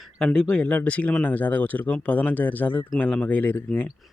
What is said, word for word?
கண்டிப்பாக எல்லா டிஸ்ட்ரிக்ட்லையுமே நாங்கள் ஜாதகம் வச்சுருக்கோம். பதினஞ்சாயிரம் ஜாதகத்துக்கு மேலே நம்ம கையில் இருக்குங்க.